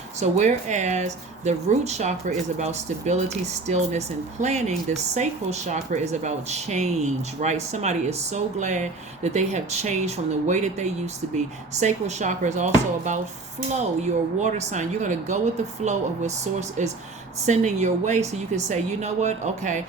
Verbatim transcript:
So whereas the root chakra is about stability, stillness, and planning, the sacral chakra is about change, right? Somebody is so glad that they have changed from the way that they used to be. Sacral chakra is also about flow. You're a water sign. You're going to go with the flow of what source is sending your way, so you can say, you know what, okay,